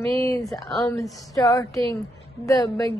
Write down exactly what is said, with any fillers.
means I'm starting the beginning.